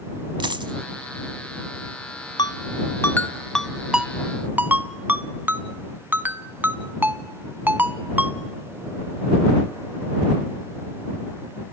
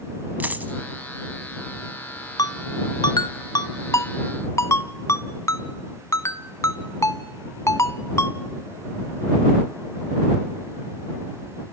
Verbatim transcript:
(no speech)